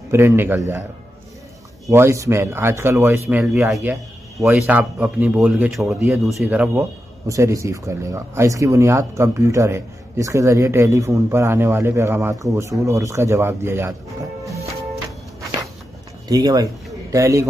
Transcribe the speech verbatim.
Print निकल जाएगा। Voice mail, आजकल वॉइस मेल भी आ गया है। वॉइस आप अपनी बोल के छोड़ दिए, दूसरी तरफ वो उसे रिसीव कर लेगा। इसकी बुनियाद कंप्यूटर है, जिसके ज़रिए टेलीफोन पर आने वाले पैगामात को वसूल और उसका जवाब दिया जा सकता है। ठीक है भाई। टेली